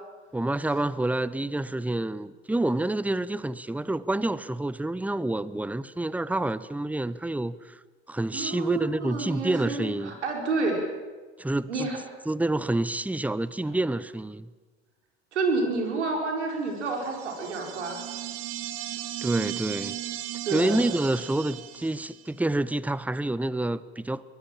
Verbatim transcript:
我妈下班回来第一件事情，因为我们家那个电视机很奇怪，就是关掉时候，其实应该我我能听见，但是她好像听不见，它有很细微的那种静电的声音，哎，对，就是滋你滋那种很细小的静电的声音。就你你如果要关电视，你最好它早一点关。对对，因为那对。个时候的机器电视机它还是有那个比较